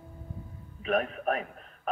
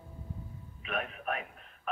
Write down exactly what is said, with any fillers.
Gleis eins.